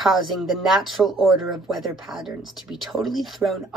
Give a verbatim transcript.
causing the natural order of weather patterns to be totally thrown